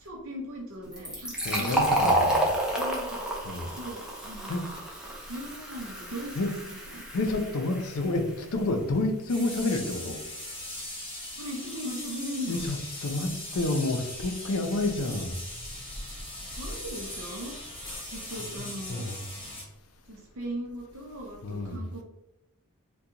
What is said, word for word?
超ピンポイントだね。え、ちょっと待って、すごい。ってことはドイツ語喋れるってこと？え、ちょっと待ってよ、もうスペックやばいじゃん。マジでしょ？ちょっとあの、スペイン語とあと韓国語